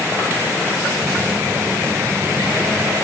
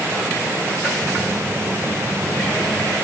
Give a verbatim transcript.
(no speech)